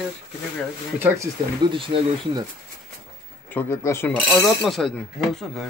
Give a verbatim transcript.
Bıçak sistemi, dut içine görsünler. Çok yaklaştırma. Az atmasaydın. Ne olsun böyle?